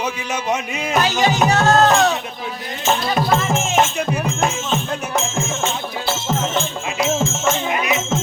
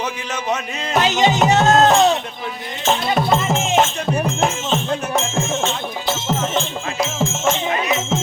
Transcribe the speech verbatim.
கோகில வாணி ஐயோ பெண்ணே கொஞ்சம்